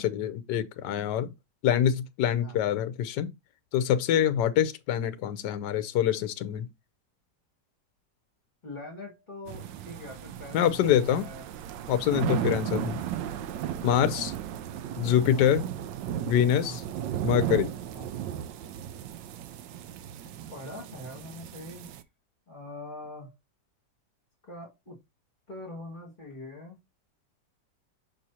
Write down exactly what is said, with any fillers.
चलिए एक आया और प्लैनेट प्लैनेट पे आ रहा है क्वेश्चन। तो सबसे हॉटेस्ट प्लैनेट कौन सा है हमारे सोलर सिस्टम में? प्लैनेट तो ठीक है, मैं ऑप्शन देता हूँ, ऑप्शन देता हूँ फिर answer. Mars, Jupiter, Venus, mercury. पढ़ा है मैंने कहीं, इसका उत्तर होना चाहिए